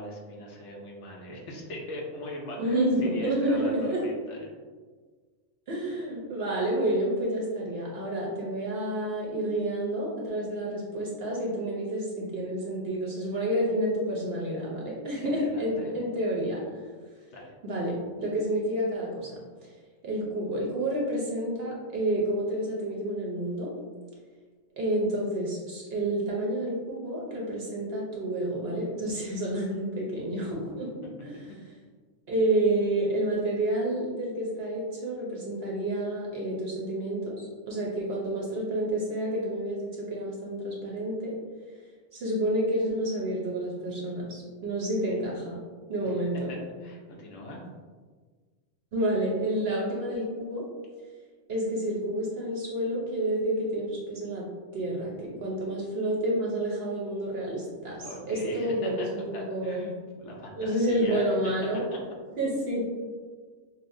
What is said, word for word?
Espina se ve muy mal, ¿eh? Se ve muy mal. Sería esta era la tormenta, ¿eh? Vale, muy bien, pues ya estaría. Ahora te voy a ir guiando a través de las respuestas y tú me dices si tienen sentido. Se supone que definen tu personalidad, ¿vale? En, Adelante. en teoría. Dale. Vale, lo que significa cada cosa. El cubo. El cubo representa eh, cómo te ves a ti mismo en el mundo. Eh, Entonces, s- el tamaño del cubo representa tu ego, ¿vale? Entonces, si es grande o pequeño. Eh, el material del que está hecho representaría eh, tus sentimientos, o sea que cuanto más transparente sea, que tú me habías dicho que era bastante transparente, se supone que eres más abierto con las personas. No sé si te encaja, de momento. Continúa. Vale, en la última del cubo es que si el cubo está en el suelo, quiere decir que tiene los pies en la tierra, que cuanto más flote, más alejado del mundo real estás. Ok. Esto, bueno, es un poco, La no sé si es fantasía. bueno o malo. Sí.